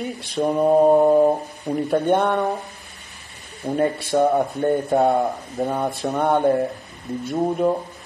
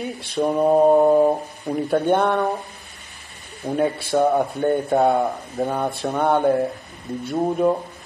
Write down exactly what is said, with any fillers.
Sono un italiano, un ex atleta della nazionale di judo,